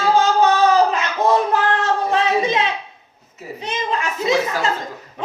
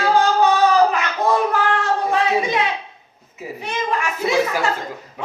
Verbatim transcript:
بابا معقول ما والله بالله في وعسير